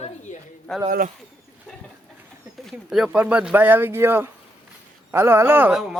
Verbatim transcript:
હાલો હાલો જો પરબતભાઈ આવી ગયો. હાલો હાલો